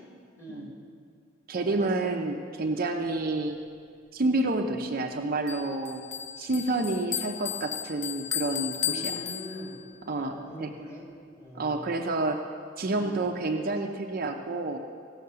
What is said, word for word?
음. 계림은 굉장히 신비로운 도시야. 정말로 신선히 살 것 같은 그런 곳이야. 음. 아, 어, 네. 그래? 어, 어, 그래서 지형도 굉장히 특이하고,